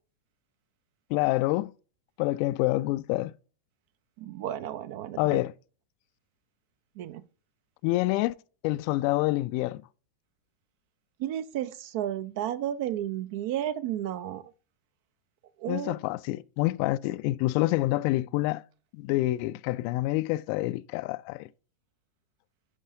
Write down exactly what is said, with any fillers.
Claro, para que me pueda gustar. Bueno, bueno, bueno, A dale, ver, dime. ¿quién es el soldado del invierno? ¿Quién es el soldado del invierno? Eso está Uh, fácil, muy fácil. Incluso la segunda película de Capitán América está dedicada a él.